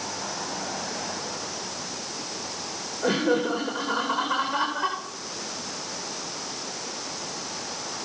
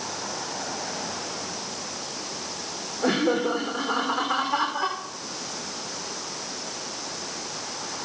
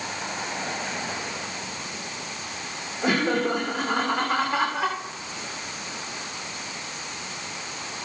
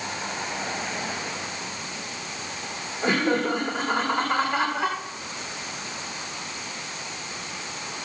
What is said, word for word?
(no speech)